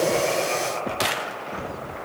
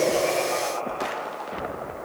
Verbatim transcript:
(no speech)